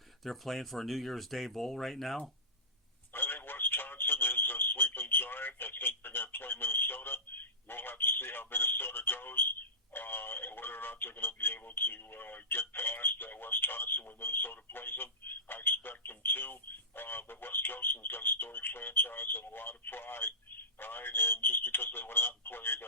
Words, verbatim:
they're playing for a New Year's Day Bowl right now? I think Wisconsin is a sleeping giant. I think they're going to play Minnesota. We'll have to see how Minnesota goes uh, and whether or not they're going to be able to uh, get past uh, Wisconsin when Minnesota plays them. I expect them to. Uh, but Wisconsin's got a storied franchise and a lot of pride. All right, and just because they went out and played